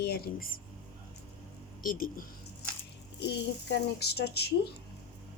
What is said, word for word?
Ear rings ఇది. ఇంకా next వచ్చి